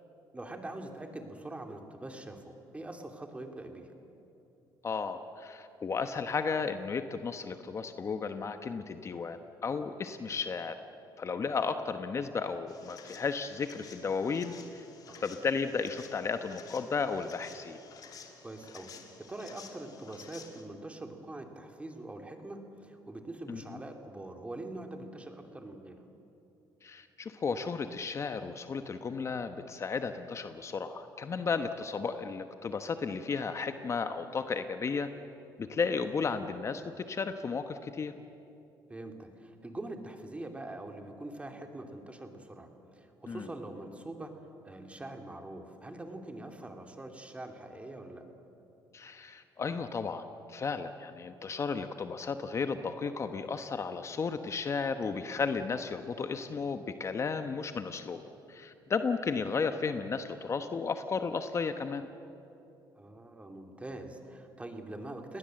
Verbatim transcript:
لو حد عاوز يتأكد بسرعة من اقتباس شافه، إيه أسهل خطوة يبدأ بيها؟ آه، هو أسهل حاجة إنه يكتب نص الاقتباس في جوجل مع كلمة الديوان أو اسم الشاعر، فلو لقى أكتر من نسبة أو ما فيهاش ذكر في الدواوين فبالتالي يبدأ يشوف تعليقات النقاد بقى أو الباحثين. كويس أوي. يا ترى إيه أكتر الاقتباسات المنتشرة بتكون عن التحفيز أو الحكمة وبتنسب مم. للشعراء الكبار؟ هو ليه النوع ده بينتشر أكتر من غيره؟ شوف، هو شهرة الشاعر وسهولة الجملة بتساعدها تنتشر بسرعة، كمان بقى الاقتصابات الاقتباسات اللي فيها حكمة أو طاقة إيجابية بتلاقي قبول عند الناس وبتتشارك في مواقف كتير. فهمتك. الجمل التحفيزية بقى أو اللي بيكون فيها حكمة بتنتشر بسرعة، خصوصا مم. لو منسوبة آه، لشاعر معروف. هل ده ممكن يأثر على سرعة الشعر الحقيقية ولا لأ؟ أيوه طبعًا، فعلًا يعني انتشار الاقتباسات غير الدقيقة بيأثّر على صورة الشاعر وبيخلّي الناس يربطوا اسمه بكلام مش من أسلوبه، ده ممكن يغيّر فهم الناس لتراثه وأفكاره الأصلية كمان. آه، ممتاز. طيب لما بكتشف